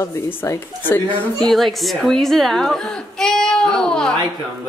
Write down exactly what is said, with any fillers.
love these. Like, so you, you like squeeze yeah. it out. Ew! I don't like them.